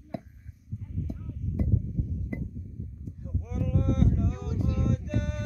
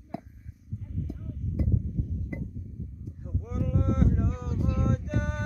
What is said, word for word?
والله لو